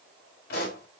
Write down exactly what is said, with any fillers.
(no speech)